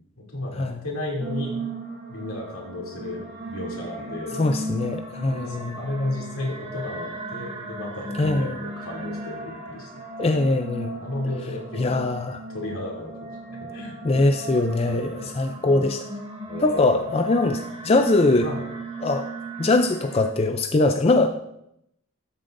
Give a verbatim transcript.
音が鳴ってないのに、みんなが感動する描写なんで、そうですね。うん。あれが実際に音が鳴って、で、また他の役ええ。も感動してびっくりして。えええええあの描写がえ。い結構や鳥肌立ちましたね。ですよね。最高でした。なんか、あれなんですか、ジャズあ、ジャズとかってお好きなんすか？なんか